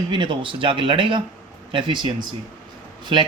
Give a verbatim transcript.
भी नहीं तो उससे जाके लड़ेगा एफिशिएंसी, फ्लेक्स